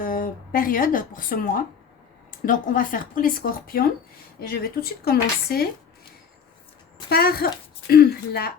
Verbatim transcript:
euh, période, pour ce mois. Donc, on va faire pour les scorpions. Et je vais tout de suite commencer par la